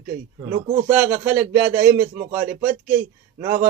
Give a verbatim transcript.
کوي نو کوڅه هغه خلک بیا د ایم اس مخالفت کوي نو هغه